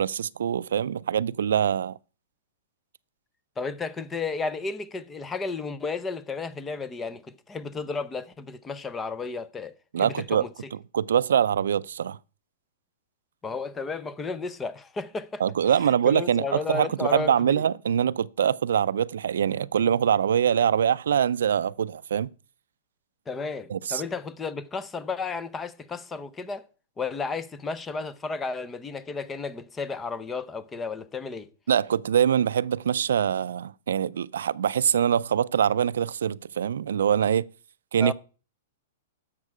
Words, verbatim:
فرانسيسكو، فاهم الحاجات دي كلها. طب انت كنت يعني ايه اللي كنت الحاجه المميزه اللي بتعملها في اللعبه دي؟ يعني كنت تحب تضرب، لا تحب تتمشى بالعربيه، ت- لا تحب كنت تركب كنت موتوسيكل؟ كنت بسرق العربيات الصراحه. ما هو تمام، ما كلنا بنسرق. أنا كنت- لا، ما انا بقول كلنا لك يعني بنسرق اكتر العربيه، حاجه كنت نركب بحب عربيه جديده. اعملها ان انا كنت اخد العربيات الح... يعني كل ما اخد عربيه الاقي عربيه احلى انزل اخدها، فاهم. تمام. طب بس انت كنت بتكسر بقى، يعني انت عايز تكسر وكده، ولا عايز تتمشى بقى تتفرج على المدينه كده كانك بتسابق عربيات او كده، ولا بتعمل ايه؟ لا، كنت دايما بحب اتمشى. يعني أح- بحس ان انا لو خبطت العربيه انا كده خسرت، فاهم اللي هو انا ايه. كاني اه.